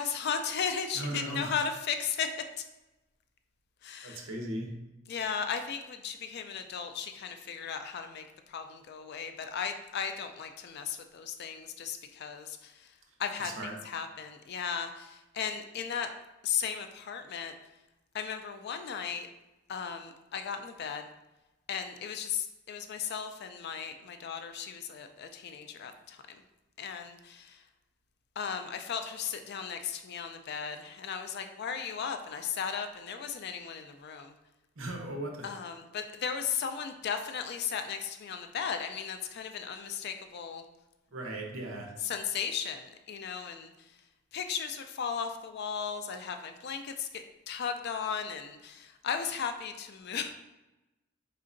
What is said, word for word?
was haunted and she didn't know. know how to fix it. That's crazy. Yeah, I think when she became an adult, she kind of figured out how to make the problem go away. But I, I don't like to mess with those things just because I've had things happen. Yeah. And in that same apartment, I remember one night, um, I got in the bed and it was just, it was myself and my, my daughter. She was a, a teenager at the time. And um, I felt her sit down next to me on the bed and I was like, why are you up? And I sat up and there wasn't anyone in the room. What the um, but there was someone definitely sat next to me on the bed. I mean, that's kind of an unmistakable right, yeah. sensation, you know, and pictures would fall off the walls. I'd have my blankets get tugged on and I was happy to move